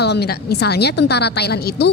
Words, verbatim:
Kalau misalnya tentara Thailand itu